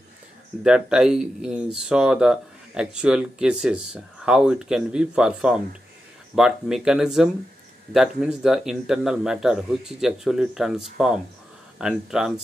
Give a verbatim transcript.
that I uh, saw the actual cases, how it can be performed. But mechanism, that means the internal matter which is actually transform and trans